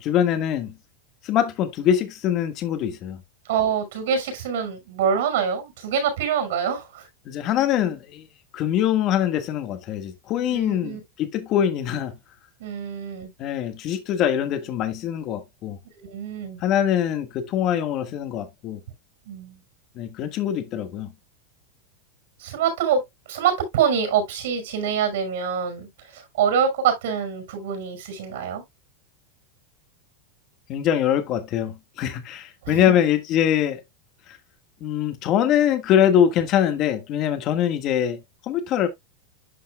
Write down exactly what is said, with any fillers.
주변에는 스마트폰 두 개씩 쓰는 친구도 있어요. 어 두 개씩 쓰면 뭘 하나요? 두 개나 필요한가요? 이제 하나는 이 금융하는 데 쓰는 것 같아요. 이제 코인 음. 비트코인이나 음. 예 주식 투자 이런 데 좀 많이 쓰는 것 같고 음. 하나는 그 통화용으로 쓰는 것 같고 음. 네 그런 친구도 있더라고요. 스마트폰 스마트폰이 없이 지내야 되면 어려울 것 같은 부분이 있으신가요? 굉장히 어려울 것 같아요. 왜냐하면 이제 음 저는 그래도 괜찮은데 왜냐하면 저는 이제 컴퓨터를